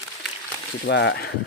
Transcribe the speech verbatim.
คิดว่า